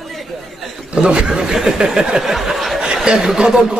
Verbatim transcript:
কত কত